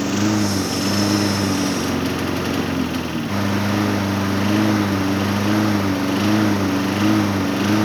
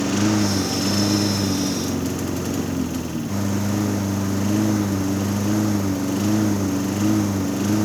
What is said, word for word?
(no speech)